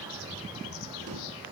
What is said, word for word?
(no speech)